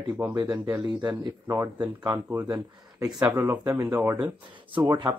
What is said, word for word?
I T Bombay, then Delhi, then if not, then Kanpur, then like several of them in the order. So what happened?